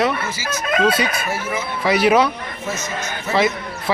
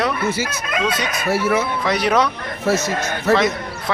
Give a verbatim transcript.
two six two six five zero five zero five six five